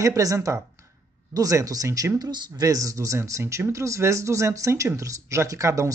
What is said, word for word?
representar duzentos centímetros vezes duzentos centímetros vezes duzentos centímetros, já que cada um